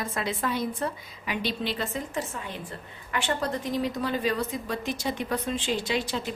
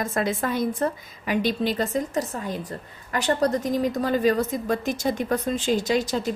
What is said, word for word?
साडेसहा इंच आणि deep neck असेल तर सहा इंच. अशा पद्धतीने मी तुम्हाला व्यवस्थित बत्तीस छातीपासून शेहेचाळीस छाती